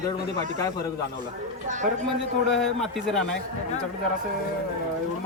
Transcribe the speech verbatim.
मध्ये पाठी काय फरक जाणवला? फरक म्हणजे थोडं हे मातीचं रान आहे आमच्याकडे, जरासं